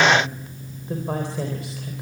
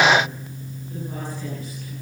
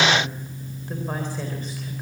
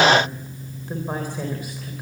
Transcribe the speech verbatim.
ten bystander's